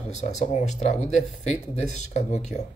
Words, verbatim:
pessoal, é só para mostrar o defeito desse esticador aqui, ó.